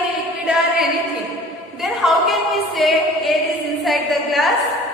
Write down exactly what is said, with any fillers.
liquid or anything. Then how can we say air is inside the glass?